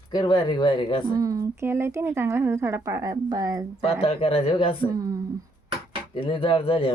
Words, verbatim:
कर बारीक बारीक असं केलंय ते नाही चांगला थोडा पातळ करायचं असं ते जाड झाले